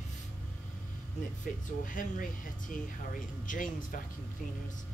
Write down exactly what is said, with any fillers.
And it fits all Henry, Hetty, Harry and James vacuum cleaners